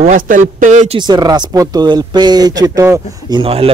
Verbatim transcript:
hasta el pecho y se raspó todo el pecho y todo, y no se le